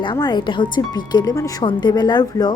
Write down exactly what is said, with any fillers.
আমার এটা হচ্ছে বিকেলে মানে সন্ধেবেলার ব্লগ।